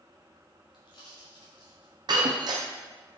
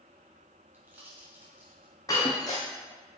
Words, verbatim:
(no speech)